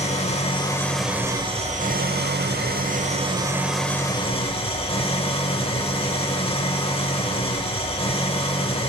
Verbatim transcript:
(no speech)